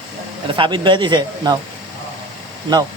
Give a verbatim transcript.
এটা সাবিত ভাই দিছে নাও নাও